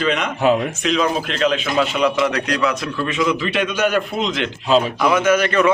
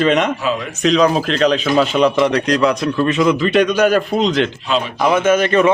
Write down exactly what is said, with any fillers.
না হবে silver মুখীর collection মাশাআল্লাহ আপনারা দেখতেই পাচ্ছেন খুবই সুন্দর দুইটাই তো দেওয়া যায় ফুল জেড হবে আবার দেওয়া যায় কেউ